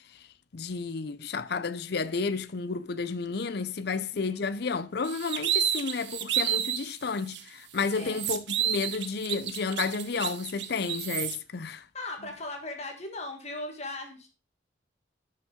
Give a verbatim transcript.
de Chapada dos Veadeiros com um grupo das meninas, se vai ser de avião. Provavelmente sim, né? Porque é muito distante. Mas eu tenho um pouco de medo de, de andar de avião. Você tem, Jéssica? Ah, pra falar a verdade, não, viu? Já